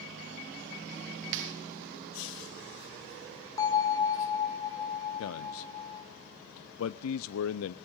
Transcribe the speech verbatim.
Guns. But these were in the